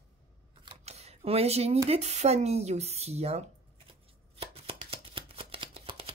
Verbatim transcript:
Ouais, j'ai une idée de famille aussi, hein.